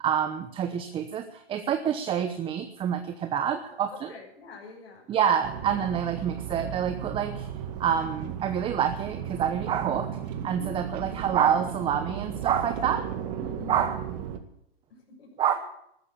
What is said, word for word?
um, Turkish pizzas. It's like the shaved meat from like a kebab often. Okay. Yeah, yeah, yeah. Yeah, and then they like mix it. They like put like, um, I really like it because I don't eat pork, and so they put like halal salami and stuff like that.